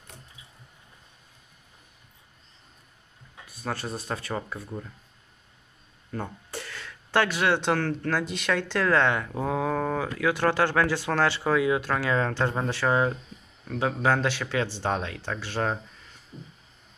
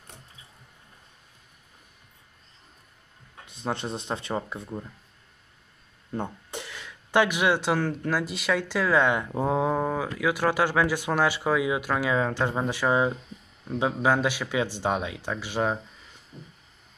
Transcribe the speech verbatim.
To znaczy zostawcie łapkę w górę. No. Także to na dzisiaj tyle, bo jutro też będzie słoneczko i jutro, nie wiem, też będę się, b- będę się piec dalej, także